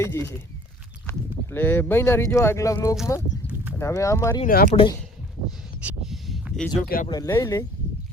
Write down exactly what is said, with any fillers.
થઈ જઈ છે એટલે બહેના રીજો આગલા વ્લોગમાં. અને હવે આમાં રહીને આપણે એ જો કે આપણે લઈ લઈ